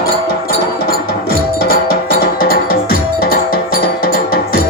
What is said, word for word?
(no speech)